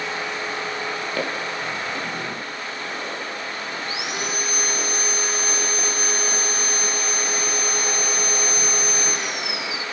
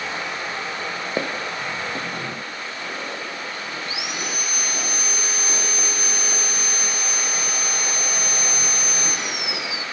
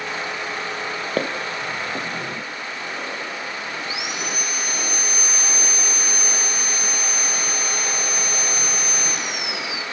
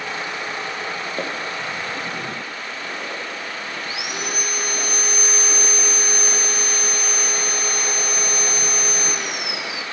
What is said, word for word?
(no speech)